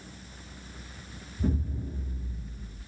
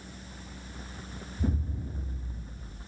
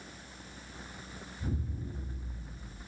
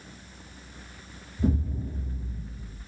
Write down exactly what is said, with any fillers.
(no speech)